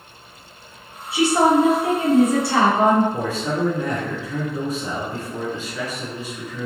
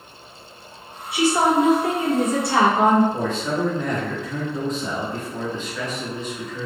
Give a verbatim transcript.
She saw nothing in his attack on... Or stubborn matter turned docile before the stress of this return.